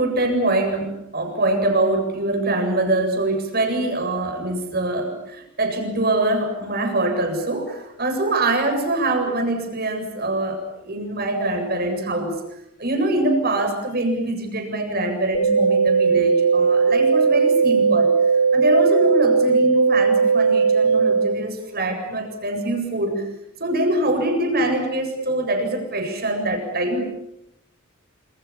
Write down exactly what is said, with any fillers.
put an point a point about your grandmother, so it's very uh, means uh, touching to our my heart also. Uh, so I also have one experience uh, in my grandparents house. You know, in the past when we visited my grandparents home in the village, uh, life was very simple. And there was no luxury, no fancy furniture, no luxurious flat, no expensive food. So then how did they manage it? So that is a question that time.